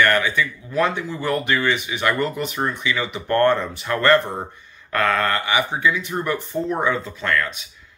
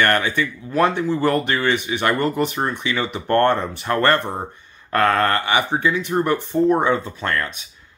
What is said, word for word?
And I think one thing we will do is, is I will go through and clean out the bottoms. However, uh, after getting through about four of the plants,